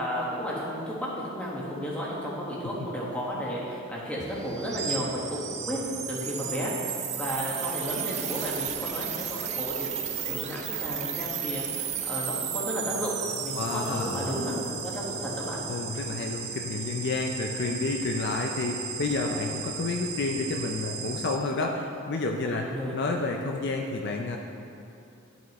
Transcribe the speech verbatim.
À, không phải trong thuốc Bắc thì thuốc Nam mình không nhớ rõ, nhưng trong các vị thuốc cũng đều có để cải thiện giấc ngủ rất là nhiều, mình cũng biết từ khi còn bé. Và sau này lớn lên thì bố mẹ mình cũng có nói nếu con giấc ngủ thì thử nạp cái trà mình xem thì uh, nó cũng có rất là tác dụng. Mình wow. Hoàn toàn là đúng là nó tác dụng thật các bạn. Ừ, rất là hay luôn, kinh nghiệm dân gian rồi truyền đi truyền lại thì bây giờ bạn cũng có cái bí quyết riêng để cho mình ngủ sâu hơn đó. Ví dụ như là nói về không gian thì bạn